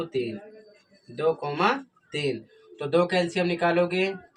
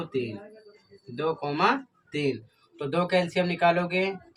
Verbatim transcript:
तीन, दो कॉमा तीन। तो दो का एलसीएम निकालोगे